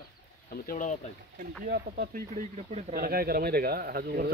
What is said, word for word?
मग तेवढा वापरायचा. आणि हे आता पाच इकडे इकडे पडत राहिला. काय करा माहिती आहे का, हा जो